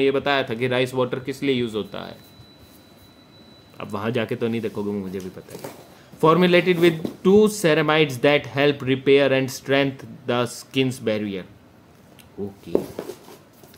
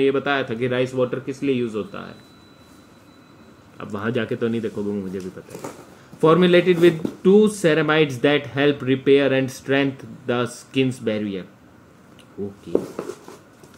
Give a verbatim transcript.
ये बताया था कि राइस वाटर किस लिए यूज होता है। अब वहां जाके तो नहीं देखोगे, मुझे भी पता है। Formulated with two सेरेमाइड्स that help repair and strength the skins barrier. Okay,